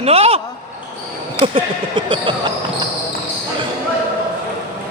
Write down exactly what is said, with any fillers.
No!